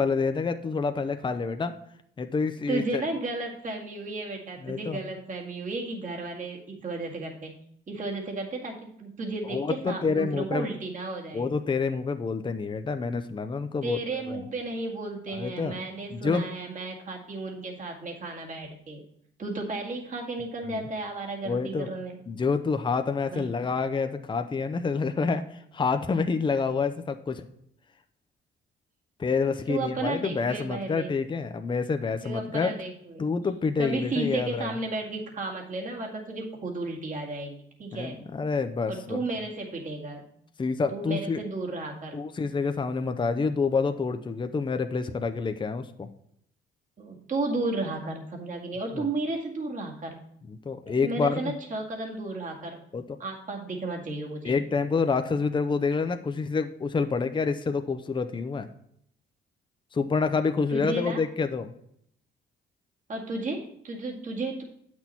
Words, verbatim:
वाले दे देगा, तू थोड़ा पहले खा ले बेटा। ये तो इस, इस तुझे ना गलत फहमी हुई है बेटा, ये तुझे तो गलत फहमी हुई है कि घर वाले इस वजह से करते, इस वजह से करते ताकि तु- तुझे देख वो के तो सा- तेरे मुंह दूसरों पे को उल्टी ना हो जाए। वो तो तेरे मुंह पे बोलते नहीं बेटा, मैंने सुना ना उनको बोलते तेरे हुए। मुंह पे नहीं बोलते अरे हैं, तो मैंने जो सुना है, मैं खाती हूँ उनके साथ में खाना बैठ के। तू तो पहले ही खा के निकल जाता है वही आवारागर्दी तो, करने। जो तू हाथ में ऐसे बस। लगा के तो खाती है ना, ऐसे लग रहा है हाथ में ही लगा हुआ है ऐसे सब कुछ। तेरे बस की तू नहीं है अपना भाई, तो देख बहस ले मत कर, पहले। ठीक है, अब मेरे से बहस तू मत अपना कर। देख ले। तू तो पिटेगी कभी बेटा, शीशे याद के रहा। सामने बैठ के खा मत लेना, वरना तुझे खुद उल्टी आ जाएगी, ठीक है? हैं? अरे और बस तू बस। मेरे से पिटेगा। शीशा तू तू मेरे सी, से दूर रहा कर। तू शीशे के सामने मत आ जी, दो बार तो तोड़ चुकी है तू, मैं रिप्लेस करा के लेके आया हूं उसको। तू दूर रहा कर, समझा कि नहीं? और तू तो, मेरे से दूर रहा कर। तो एक मेरे बार से तो, ना छह कदम दूर रहा कर। वो तो आसपास दिखना चाहिए मुझे। एक टाइम को तो राक्षस भी तेरे को देख लेना खुशी से उछल पड़े कि यार इससे तो खूबसूरत ही हूं मैं। सुपर्णखा भी खुश हो जाएगा तुझे तेरे को ना, देख के तो। और तुझे तुझे तुझे